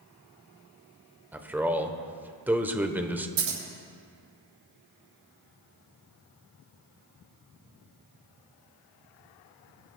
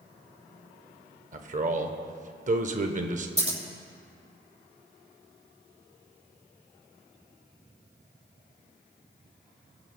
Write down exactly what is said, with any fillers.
After all, those who had been dis-